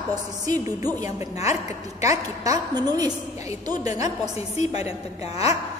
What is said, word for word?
posisi duduk yang benar ketika kita menulis, yaitu dengan posisi badan tegak,